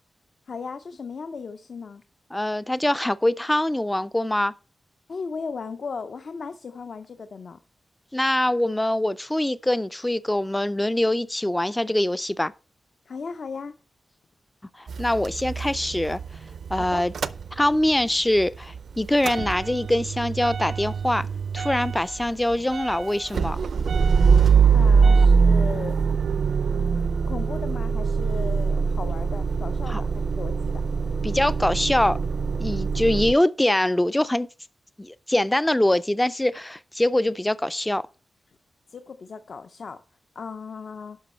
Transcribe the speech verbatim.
好呀，是什么样的游戏呢？呃，它叫海龟汤，你玩过吗？哎，我也玩过，我还蛮喜欢玩这个的呢。那我们我出一个，你出一个，我们轮流一起玩一下这个游戏吧。好呀，好呀。那我先开始。好的。呃，汤面是一个人拿着一根香蕉打电话，突然把香蕉扔了，为什么？那是恐怖的吗？还是好玩的、搞笑的，好，还是逻辑的？比较搞笑，也就也有点逻，就很简单的逻辑，但是结果就比较搞笑。结果比较搞笑啊，